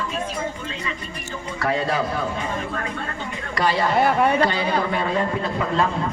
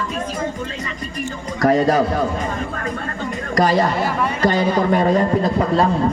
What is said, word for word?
Kaya daw. Kaya. Kaya ni Carmero yan. Pinagpag lang.